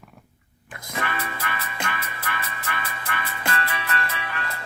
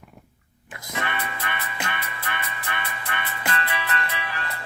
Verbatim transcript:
(no speech)